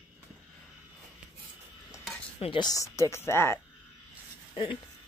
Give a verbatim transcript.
Let me just stick that in.